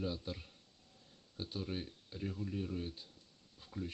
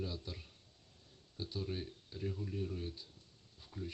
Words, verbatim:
регулятор, который регулирует включение